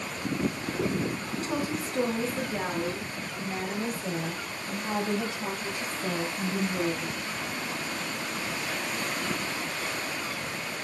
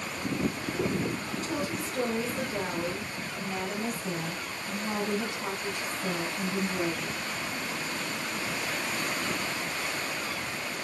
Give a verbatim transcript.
told him stories of Dolly and Mademoiselle and how they had taught her to sew and embroider.